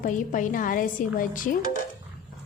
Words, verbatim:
పై పైన ఆరేసి వచ్చి